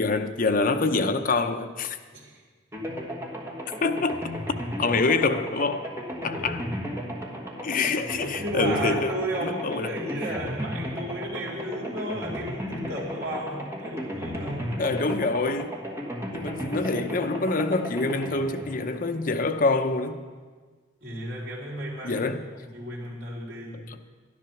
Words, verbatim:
giờ, giờ là nó có vợ có con rồi. Ông hiểu ý tôi không? Ừ thì Bạn tôi ông tôi nghĩ là bạn tôi nó đeo thứ nó là cái chứng thực của ông cái đúng ờ, đúng rồi. Mình nói thiệt, nếu mà lúc đó nó nó chịu em Minh Thư chắc bây giờ nó có vợ có con luôn đó. Vậy là cái mấy may Vợ mắn nó nó chịu quen Minh Thư đi.